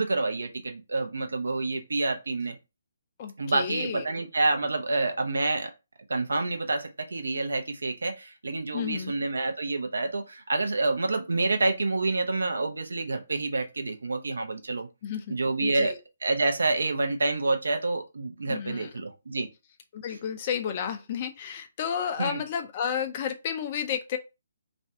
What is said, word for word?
करवाई है टिकट अ, मतलब वो ये पीआर टीम ने। ओके। बाकी पता नहीं क्या मतलब अ, अब मैं कन्फर्म नहीं बता सकता कि रियल है कि फेक है, लेकिन जो हुँ, भी हुँ। सुनने में आया तो ये बताया तो अगर स अ, मतलब मेरे टाइप की मूवी नहीं है तो मैं ऑब्वियसली घर पे ही बैठ के देखूँगा कि हाँ भाई चलो, जो भी है जी। अ, जैसा ए वन टाइम वॉच है तो घर पे देख हुँ। लो। जी। बिल्कुल, सही बोला आपने। तो अ, हुँ। मतलब अ, घर पे मूवी देखते